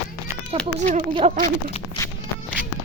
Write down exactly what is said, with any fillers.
Sa pusong yawan.